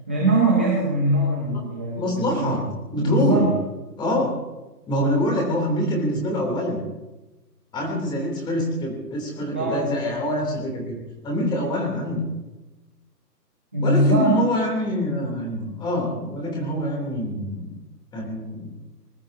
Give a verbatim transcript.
لان هو بياخد من نوع ال- مصلحه، بترول. المصالح. اه، ما هو انا بقول لك، هو امريكا بالنسبه له اولا. عارف انت زي ليتس فيرست كده، ليتس فيرست ده اه زي هو نفس الفكره كده. امريكا اولا عنده. ولكن بالظبط. هو يعني يعني اه ولكن هو يعني يعني